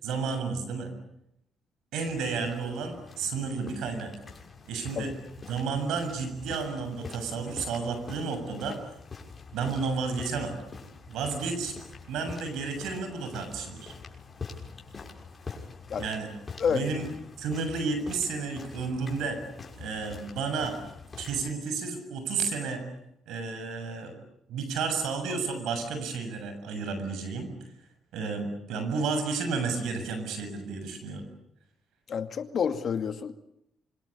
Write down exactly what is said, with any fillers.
Zamanımız değil mi? En değerli olan sınırlı bir kaynak. E şimdi zamandan ciddi anlamda tasarruf sağlattığı noktada ben bundan vazgeçemem. Vazgeçmem de gerekir mi? Bu da tartışılır. Yani, yani evet. Benim sınırlı yetmiş senelik ömrümde e, bana kesintisiz otuz sene e, bir kar sağlıyorsa başka bir şeylere ayırabileceğim. E, yani bu vazgeçilmemesi gereken bir şeydir diye düşünüyorum. Yani çok doğru söylüyorsun.